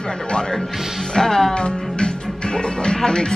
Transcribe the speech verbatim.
We're underwater. Um, how do we